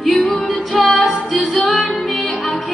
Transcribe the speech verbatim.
You just desert me.